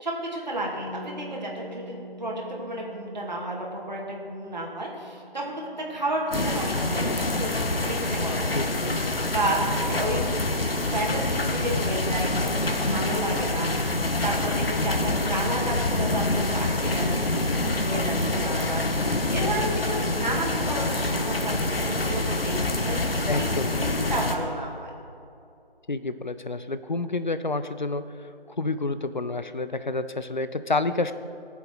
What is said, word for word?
সবকিছুতে লাগে। আপনি দেখবেন যে আপনার যদি পর্যাপ্ত পরিমাণে ঘুমটা না হয় বা প্রপার একটা ঘুম না হয়, তখন কিন্তু আপনার খাওয়ার রুচিটা নষ্ট হয়ে যায়। পেটে গরম জি। থাকে বা ওই ব্যাটারি পেটে হয়ে যায়, তখন খেতে ভালো লাগে না। তারপর দেখবেন যে আপনার রান্নার কাজ করে আপনার আটকে যাচ্ছে, হয়ে যাচ্ছে বারবার। এ ধরনের কিন্তু নানান ধরনের সমস্যা কিন্তু মূলত এই ঘুমের একদম। ঘুমটা ভালো না হয়। ঠিকই বলেছেন। আসলে ঘুম কিন্তু একটা মানুষের জন্য খুবই গুরুত্বপূর্ণ। আসলে দেখা যাচ্ছে আসলে একটা চালিকা শ